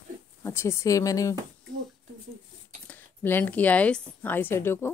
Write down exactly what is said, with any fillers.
अच्छे से मैंने ब्लेंड किया है इस आई शेडो को।